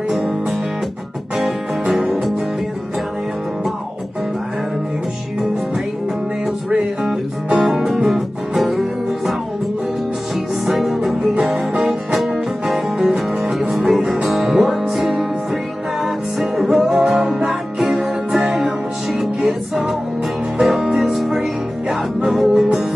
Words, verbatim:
It's on, felt this free, God knows.